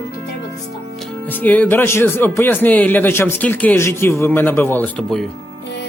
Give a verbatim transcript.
Треба достати. До речі, поясни глядачам, скільки життів ми набивали з тобою?